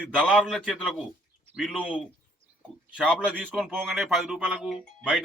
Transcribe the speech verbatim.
దళారుల చేతులకు వీళ్ళు షాపులో తీసుకొని పోగానే పది రూపాయలకు బయట